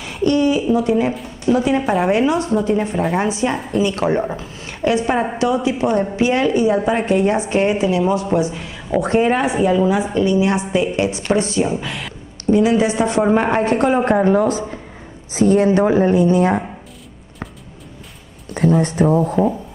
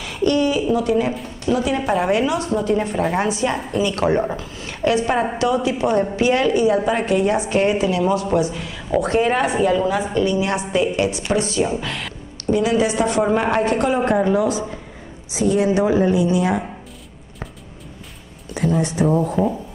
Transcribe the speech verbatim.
y no tiene, no tiene parabenos, no tiene fragancia ni color. Es para todo tipo de piel, ideal para aquellas que tenemos pues ojeras y algunas líneas de expresión. Vienen de esta forma, hay que colocarlos siguiendo la línea de nuestro ojo.